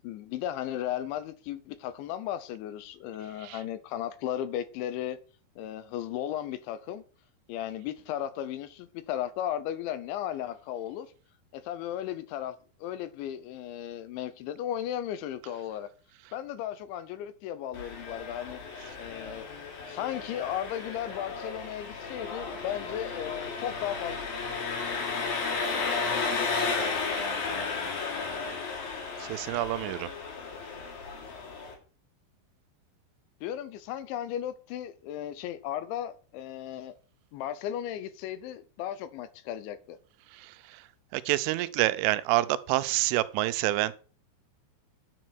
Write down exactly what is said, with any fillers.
Bir de hani Real Madrid gibi bir takımdan bahsediyoruz. Ee, hani kanatları, bekleri e, hızlı olan bir takım. Yani bir tarafta Vinicius, bir tarafta Arda Güler, ne alaka olur? E tabii öyle bir taraf, öyle bir e, mevkide de oynayamıyor çocuk doğal olarak. Ben de daha çok Ancelotti'ye bağlıyorum bu arada. Hani e, sanki Arda Güler Barcelona'ya gitseydi bence e, çok daha fazla. Sesini alamıyorum. Diyorum ki sanki Ancelotti e, şey Arda e, Barcelona'ya gitseydi daha çok maç çıkaracaktı. Ya kesinlikle yani Arda pas yapmayı seven